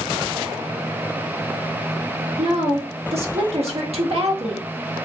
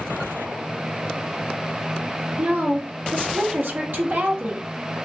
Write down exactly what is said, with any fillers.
No, the splinters hurt too badly.